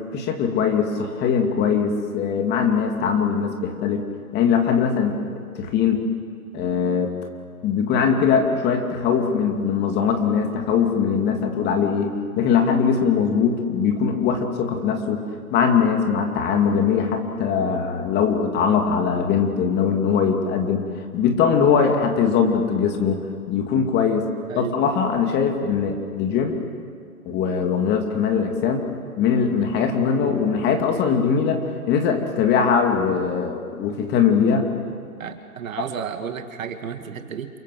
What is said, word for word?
بشكل كويس، صحيًا كويس، آآ مع الناس، تعامل الناس بيختلف، يعني لو حد مثلًا تخين آآ بيكون عنده كده شوية تخوّف من من نظرات الناس، تخوّف من الناس هتقول عليه إيه، لكن لو حد جسمه مضبوط بيكون واخد ثقة في نفسه مع الناس، مع التعامل، لمّا ييجي حتى لو اتعرّف على بنت ناوي إن هو يتقدّم، بيضطر إن هو حتى يضبّط جسمه، يكون كويس، أيوه. فبصراحة أنا شايف إن الgym و ورياضة كمال الأجسام من ال من الحاجات المهمة ومن الحاجات أصلًا الجميلة إن أنت تتابعها و وتهتم بيها. أ أنا عاوز أقول لك حاجة كمان في الحتّة دي.